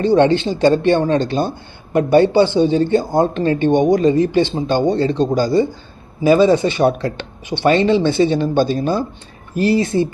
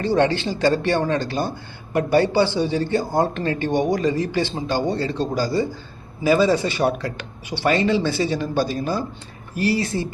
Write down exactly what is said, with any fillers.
ஒரு அடிஷ்னல் தெரப்பியாக வேணால் எடுக்கலாம். பட் பைபாஸ் சர்ஜரிக்கு ஆல்டர்னேட்டிவாகவோ இல்லை ரீப்ளேஸ்மெண்ட்டாகவோ எடுக்கக்கூடாது. Never as a shortcut. So final message என்னென்னு பார்த்தீங்கன்னா, இஇசிபி